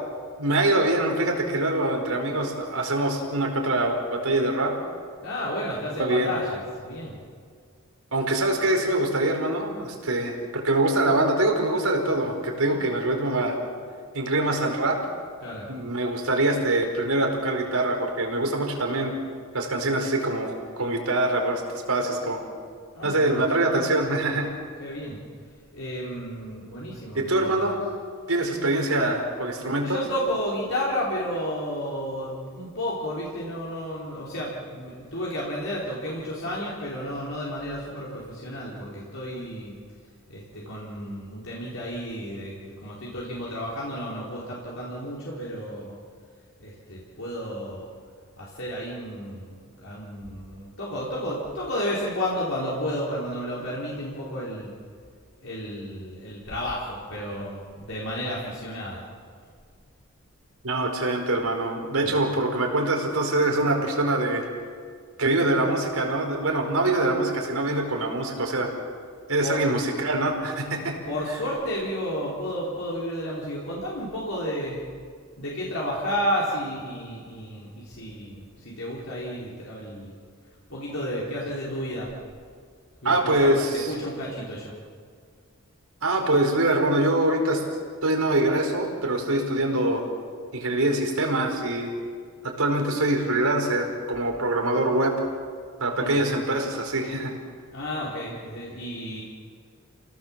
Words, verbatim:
Me ha ido bien, fíjate que luego entre amigos hacemos una que otra batalla de rap. Ah, bueno, te Va hacen bien. batallas. Bien. Aunque sabes que sí me gustaría, hermano, este, porque me gusta la banda, te digo que me gusta de todo, que te digo que me ritmo va incluye más al rap. Claro. Me gustaría este, aprender a tocar guitarra, porque me gusta mucho también las canciones así como con guitarra, más espacios, como, no Ah, sé, me atrae la atención. qué bien. Em, ¿Y buenísimo. tú, hermano? ¿Tienes experiencia con Yo instrumentos? toco guitarra, pero un poco, ¿viste? No, no, no, o sea, tuve que aprender, toqué muchos años, pero no, no de manera súper profesional, porque estoy este, con un temita ahí, de, como estoy todo el tiempo trabajando, no, no puedo estar tocando mucho, pero este, puedo hacer ahí un, un- toco, toco, toco de vez en cuando cuando puedo, cuando me lo permite un poco el, el, el trabajo, pero de manera aficionada. No, excelente, hermano. De hecho, por lo que me cuentas, entonces eres una persona de que vive de la música, ¿no? De- Bueno, no vive de la música, sino vive con la música, o sea, eres Por, alguien musical, ¿no? por suerte vivo, puedo, puedo vivir de la música. Contame un poco de, de qué trabajás y, y- y- y si, si te gusta ahí el- un poquito de qué haces de tu vida. Y Ah, después hablo- te pues, escucho un cachito yo. ah, pues mira, hermano, yo ahorita estoy no egreso, pero estoy estudiando ingeniería en sistemas y actualmente soy freelancer como programador web para pequeñas empresas así. Ah, ok. Eh, Y